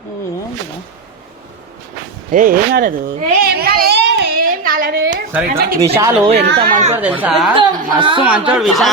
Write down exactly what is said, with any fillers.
ఏం కాలేదు విశాలు ఎంత మంచోడు తెలుసా, మస్తు మంచోడు విశాల్.